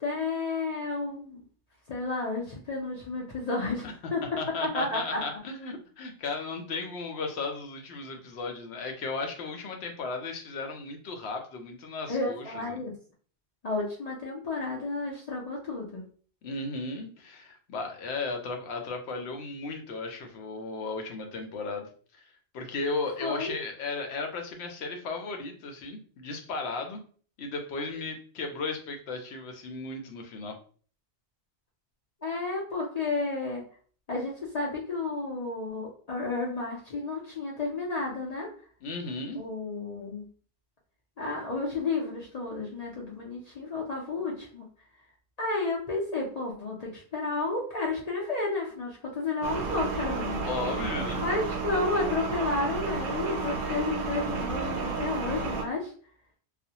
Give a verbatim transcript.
até o, sei lá, antepenúltimo episódio. Cara, não tem como gostar dos últimos episódios, né? É que eu acho que a última temporada eles fizeram muito rápido, muito nas Eu ia coxas, falar né? isso. A última temporada estragou tudo. Uhum. Bah, é, atra- atrapalhou muito, eu acho, o- a última temporada. Porque eu, eu Foi. achei, era, era pra ser minha série favorita, assim, disparado, e depois me quebrou a expectativa, assim, muito no final. É, porque a gente sabe que o R. R. Martin não tinha terminado, né? Uhum. O, a, os livros todos, né? Tudo bonitinho, faltava o último. Aí eu pensei, pô, vou ter que esperar o cara escrever, né? Afinal de contas, ele é o autor, cara. Óbvio, né? Mas não, atropelaram ele, só que ele terminou, acho que até hoje, eu acho.